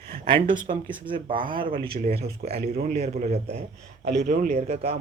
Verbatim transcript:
Endosperm की सबसे बाहर वाली जो लेयर है उसको एल्यूरोन लेयर बोला जाता है। एल्यूरोन लेयर का काम